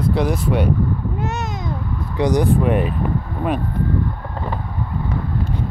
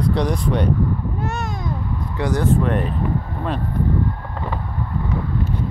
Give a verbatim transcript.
Let's go this way. No. Let's go this way. Come on.